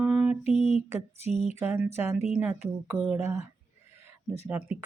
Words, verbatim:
माटी कच्ची कान चांदी ना तुकडा. दुसरा पिक